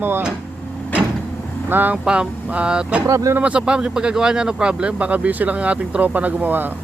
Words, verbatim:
ng pump. Uh, no problem naman sa pump yung pagkagawa niya, no problem. Baka busy lang yung ating tropa na gumawa.